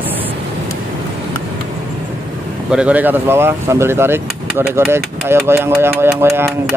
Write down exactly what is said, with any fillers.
Godek-godek atas bawah sambil ditarik. Godek-godek, ayo goyang, goyang, goyang, goyang.